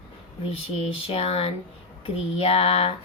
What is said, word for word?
विशेषण, क्रिया,